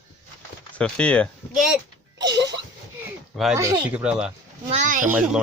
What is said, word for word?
Sofia? Vai, Deus, fica pra lá. Mãe. Chama mais longe.